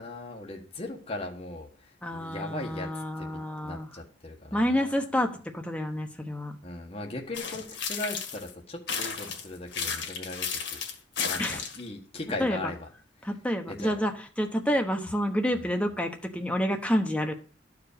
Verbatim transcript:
あー俺ゼロからもうやばいやつってなっちゃってるから、マイナススタートってことだよね、それは。うん、まあ逆にこれ覆したらさ、ちょっといいことするだけで認められるし、なんかいい機会があれば。例えば、じゃあじゃあじゃあ例えばそのグループでどっか行くときに俺が幹事やる